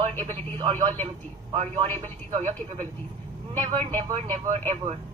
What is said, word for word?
your abilities or your limitations or your abilities or your capabilities. Never, never, never, ever